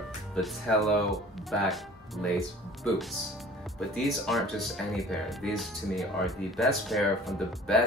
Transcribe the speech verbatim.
Vitello back lace boots. But these aren't just any pair. These to me are the best pair from the best